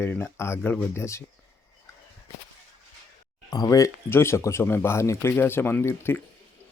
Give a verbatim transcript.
કરીને આગળ વધ્યા છીએ. હવે જોઈ શકો છો અમે બહાર નીકળી ગયા છે મંદિરથી